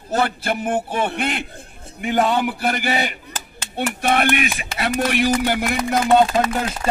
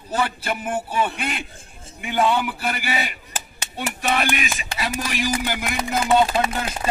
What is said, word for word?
वो जम्मू को ही नीलाम कर गए। उनतालीस एमओयू मेमोरेंडम ऑफ अंडरस्टैंडिंग